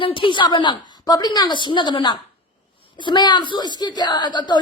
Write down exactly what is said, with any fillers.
Nang tisha ba nang public nang singa ka nang. Ismaya am so iski to